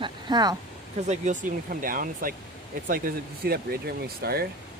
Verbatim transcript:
How? Because like you'll see when we come down, it's like it's like there's a, you see that bridge right when we start.